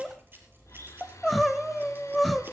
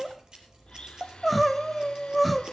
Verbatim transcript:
(no speech)